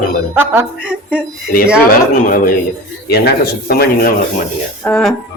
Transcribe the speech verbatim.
என்னாட்ட சுத்தமா நீங்களும் வளர்க்க மாட்டீங்க.